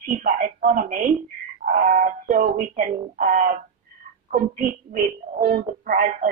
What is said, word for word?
cheaper economy, uh, so we can uh, compete with all the price